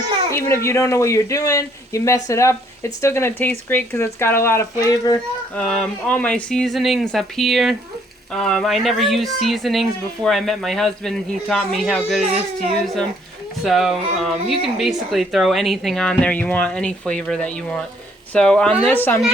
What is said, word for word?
Even if you don't know what you're doing, you mess it up, it's still going to taste great because it's got a lot of flavor. Um, all my seasonings up here. Um, I never used seasonings before I met my husband, and he taught me how good it is to use them. So um, you can basically throw anything on there you want, any flavor that you want. So on this, I'm